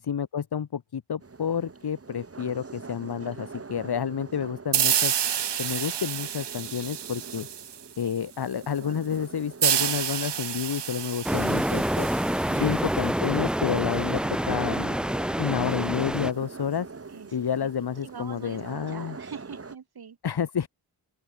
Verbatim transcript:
Sí me cuesta un poquito, porque prefiero que sean bandas así que realmente me gustan muchas que me gusten muchas canciones, porque, eh, al algunas veces he visto algunas bandas en vivo y solo me gustan cinco canciones, pero la verdad dura una hora y media, dos horas, y ya las demás es como de, Sí, vamos a ah disfrutar. Sí. sí.